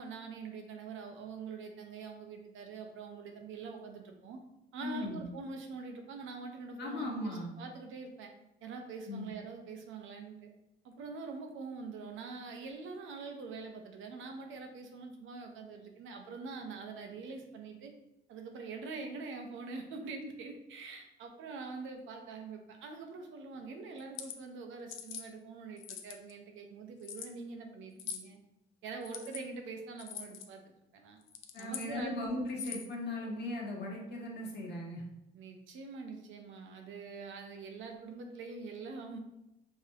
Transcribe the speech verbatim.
நான் என்னுடைய கணவர், அவ அவங்களுடைய தங்கை, அவங்க வீட்டுக்காரு, அப்புறம் அவங்களுடைய தம்பி எல்லாம் உட்காந்துட்டுருப்போம். ஆளாளுக்கு ஒரு ம். ஃபோன் வச்சுட்டு நோண்டிட்டு இருப்பாங்க. நான் பாட்டுக்கு என்னோட ஃபோன ஆமா, ஆமா. பேசி பார்த்துக்கிட்டே இருப்பேன். யாராவது பேசுவாங்களா? ம். யாராவது பேசுவாங்களான்ட்டு. அப்புறம் தான் ரொம்ப கோவம் வந்துரும். நான் எல்லாரும் ஆளாளுக்கு ஒரு வேல பார்த்துட்டு இருக்காங்க. நான் மட்டும் யாராவது பேசுவாங்கன்னு சும்மாவே உட்காந்துட்டு இருக்கேன்னு, அப்புறம் தான் நான் அத நான் ரியலைஸ் பண்ணிட்டு, அதுக்கப்புறம் எட்றா எங்கடா என் ஃபோனு அப்படின்னு தேடி அப்புறம் நான் வந்து பார்க்க ஆரம்பிப்பேன். அதுக்கப்புறம் சொல்லுவாங்க, "என்ன எல்லாரும் கூப்பிட்டு வந்து உட்கார வச்சுட்டு நீ பாட்டுக்கு ஃபோன் நோண்டிட்டு இருக்க?" அப்படின்னு என்ட்ட கேட்கும்போது, "இப்ப இவ்வளோ நேரம் நீங்க என்ன பண்ணிட்டு இருக்கீங்க?" யாராவது ஒருத்தர் என்கிட்ட பேசினா நான் ஃபோன் எடுத்து பார்த்துட்டு இருப்பேனா? நாம நமக்கு ஏதாவது பவுண்டரி செட் பண்ணாலுமே அத உடைக்க தானே செய்றாங்க. நிச்சயமா, நிச்சயமா. அது அது எல்லார் குடும்பத்திலயும் எல்லாம்